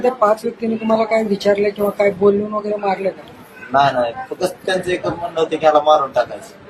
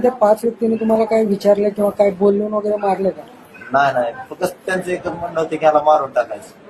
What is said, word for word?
त्या पाच व्यक्तींनी तुम्हाला काय विचारले किंवा काय बोलून वगैरे मारले का? नाही नाही, फक्त त्यांचं एक म्हणणं होते की याला मारून टाकायचं.